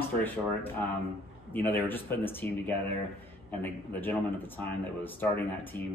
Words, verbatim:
Story short, um, you know, they were just putting this team together, and the, the gentleman at the time that was starting that team